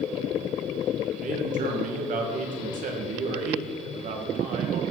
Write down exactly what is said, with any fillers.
Made in Germany about eighteen seventy or eighty, about the time